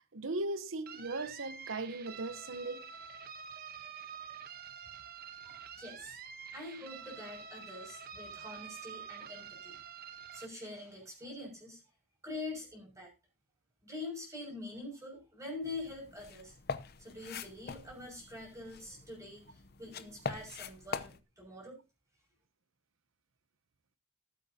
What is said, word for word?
Do you see yourself guiding others someday? Yes, I hope to guide others with honesty and empathy. So, sharing experiences creates impact. Dreams feel meaningful when they help others. So, do you believe our struggles today will inspire someone tomorrow?